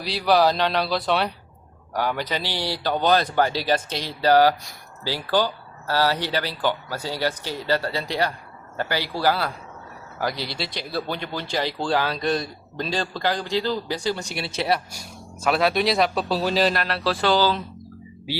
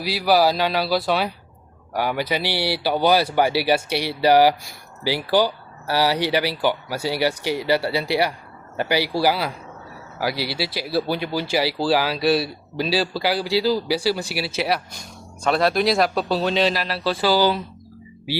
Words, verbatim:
Viva enam enam kosong eh. Uh, macam ni top wall sebab dia gasket head dah bengkok. Uh, head dah bengkok. Maksudnya gasket dah tak cantik lah. Tapi air kurang lah. Okay, kita check ke punca-punca air kurang ke benda perkara macam tu. Biasa mesti kena check lah. Salah satunya siapa pengguna enam enam kosong